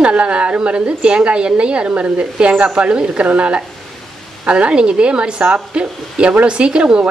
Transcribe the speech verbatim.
நல்ல அருமருந்து, தேங்காய் எண்ணெயும் அருமருந்து, தேங்காய் பாலும் இருக்கிறதுனால. அதனால் நீங்கள் இதே மாதிரி சாப்பிட்டு எவ்வளோ சீக்கிரம் உங்கள்